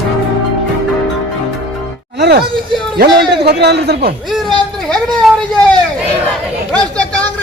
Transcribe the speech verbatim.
ಎಲ್ಲ ಸ್ವಲ್ಪ ವೀರೇಂದ್ರ ಹೆಗಡೆ ಅವರಿಗೆ ಭ್ರಷ್ಟ ಕಾಂಗ್ರೆಸ್